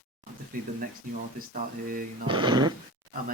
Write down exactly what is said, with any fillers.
I'm definitely the next new artist out here, you know.